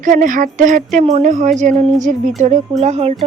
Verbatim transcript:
এখানে হাঁটতে হাঁটতে মনে হয় যেন নিজের ভিতরে কোলাহলটা